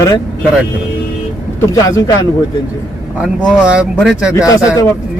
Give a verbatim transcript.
खरं करायला. तुमचे अजून काय अनुभव आहेत त्यांचे? अनुभव बरेच आहेत. विकासाच्या बाबतीत